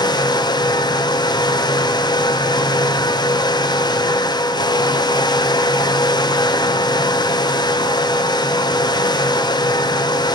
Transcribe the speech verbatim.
(no speech)